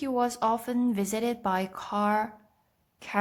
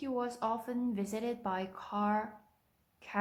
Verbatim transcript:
He was often visited by car